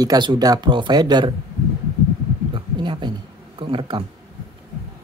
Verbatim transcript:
Jika sudah provider, loh ini apa ini? Kok ngerekam?